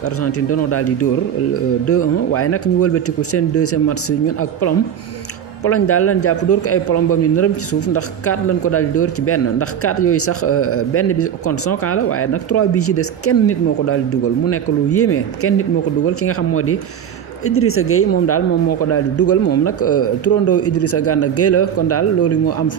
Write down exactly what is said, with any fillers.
Argentine danoo daal di dóor deux un waaye nag ñu wëlbatiku seen deuxième match ñun ak Pologne Pologne daal lañ jàpp dóor ko ay Pologne bam ni nërëm ci suuf ndax quatre lañ ko daal di dóor ci benn ndax quatre yooyu sax benn bi contre son camp la waaye nag trois bi ci des kenn nit moo ko daal di dugal mu nekk lu yéemee kenn nit moo ko dugal ki nga xam moo di Idrissa Gueye moom daal moom moo ko daal di dugal moom nag turandoo Idrissa Gana Gueye la kon daal loolu moo am